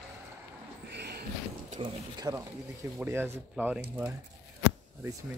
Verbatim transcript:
चलो मैं दिखा रहा हूँ, ये देखिए बढ़िया से फ्लावरिंग हुआ है और इसमें